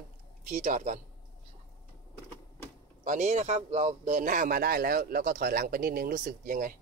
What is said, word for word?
พี่จอดก่อนตอนนี้นะครับเราเดินหน้ามาได้แล้วแล้วก็ถอยหลังไปนิดนึงรู้สึกยังไง